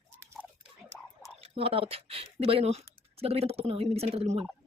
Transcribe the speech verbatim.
Nakakatakot. Di ba yan, oh? Gagamitan tuktok na. Yung may bisan na talaga lumuhan.